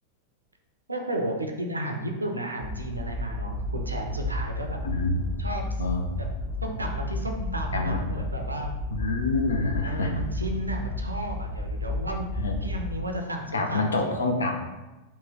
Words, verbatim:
โอ้โหไปกินอาหารญี่ปุ่นอาหารจีนอะไรมาเนาะคุณแชมป์สุดท้ายก็แบบอืมชอบเออแบบต้องกลับมาที่ส้มตำอ่ะแอมเหมือนแบบว่าอ่าเออมันชินอ่ะมันชอบอ่ะเดี๋ยวเดี๋ยวว่าเออเที่ยงนี้ว่าจะสั่งส้กลับมามตำจกส้มตำ